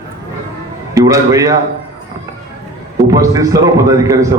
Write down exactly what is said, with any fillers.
युवराज भैया, उपस्थित सर्व पदाधिकारी,